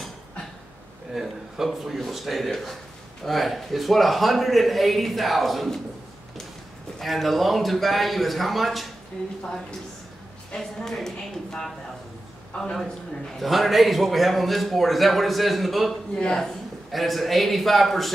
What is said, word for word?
And hopefully it'll stay there. All right, it's what, one hundred eighty thousand, and the loan to value is how much? eighty-five. It's one hundred eighty-five thousand. Oh no, it's one hundred eighty. The one hundred eighty is what we have on this board. Is that what it says in the book? Yes. And it's an eighty-five percent